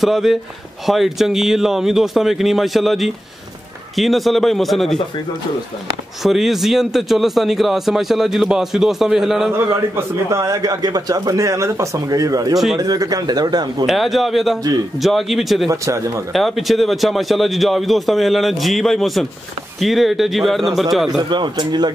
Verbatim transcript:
वे height चंगी है, लामी दोस्तां वेखनी माशाल्लाह जी। की नस्ल है भाई मसनद दी? फ्रीजियन ते चोलस्तानी क्रॉस है माशाल्लाह जी। लिबास भी दोस्तां वेख लेना। गाड़ी पसमी ता आया अगे बच्चा बन्ने है ना ते पसम गई गाड़ी और बड़े एक घंटे दा टाइम को ए जावे दा जी जागी पीछे दे बच्चा जे मगर ए पीछे दे बच्चा माशाल्लाह जी। जा भी दोस्तां वेख लेना जी भाई मोहसन। की रेट है जी? वैड नंबर चार दा चंगी